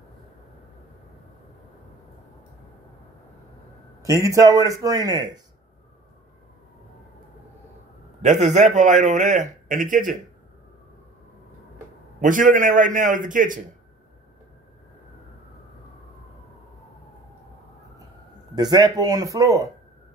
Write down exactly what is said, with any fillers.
Can you tell where the screen is? That's the Zapper light over there in the kitchen. What you're looking at right now is the kitchen. The Zapper on the floor